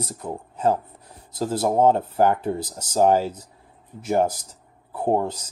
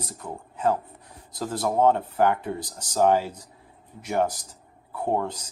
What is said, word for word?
physical health. So there's a lot of factors aside just course